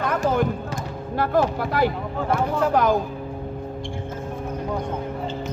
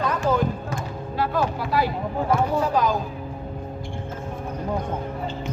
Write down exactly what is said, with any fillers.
Tapon. Nako, patay. Tapon sabaw.